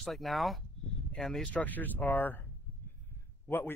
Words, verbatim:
like now, and these structures are what we